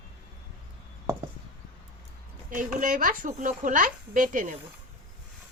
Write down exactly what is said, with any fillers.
এইগুলো এবার শুকনো খোলায় বেটে নেব।